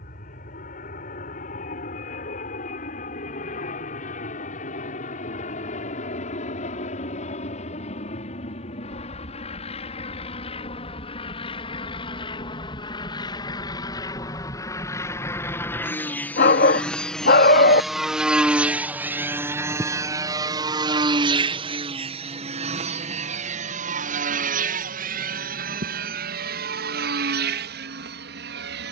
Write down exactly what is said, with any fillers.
(no speech)